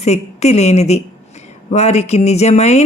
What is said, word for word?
శక్తి లేనిది. వారికి నిజమైన